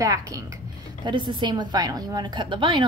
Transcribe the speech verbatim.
backing. That is the same with vinyl. You want to cut the vinyl